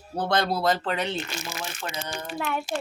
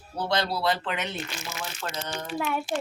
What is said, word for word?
Mobile mobile पडेल, mobile पडेल.